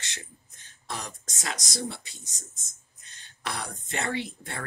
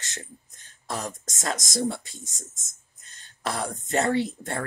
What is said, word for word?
collection of Satsuma pieces. Uh, very, very